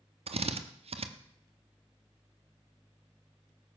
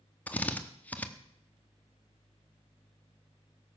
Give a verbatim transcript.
(no speech)